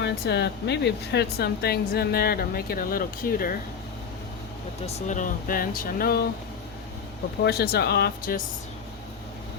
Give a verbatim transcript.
I'm going to maybe put some things in there to make it a little cuter with this little bench. I know proportions are off just